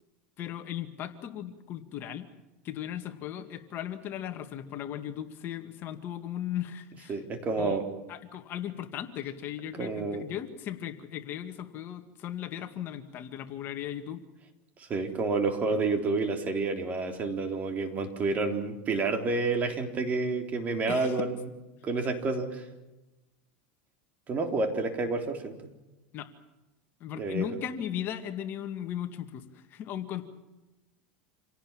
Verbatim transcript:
Pero el impacto cu- cultural que tuvieron esos juegos es probablemente una de las razones por la cual YouTube se, se mantuvo como un, Sí, es como, como, a- como algo importante, ¿cachai? Yo creo que, yo como, siempre he creído que esos juegos son la piedra fundamental de la popularidad de YouTube. sí, como los juegos de YouTube y la serie animada de Zelda, como que mantuvieron un pilar de la gente que, que memeaba con, con esas cosas. Tú no jugaste el Skyward Sword, ¿cierto? No, porque Deberías nunca en jugar. mi vida he tenido un Wii Motion Plus. O un con-